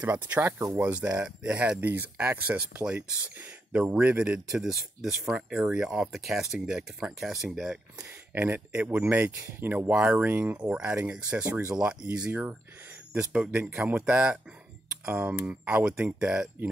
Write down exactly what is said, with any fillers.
liked about the tractor was that it had these access plates. They're riveted to this this front area off the casting deck, the front casting deck, and it it would make, you know, wiring or adding accessories a lot easier. This boat didn't come with that. Um, I would think that, you know.